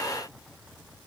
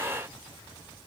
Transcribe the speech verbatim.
(no speech)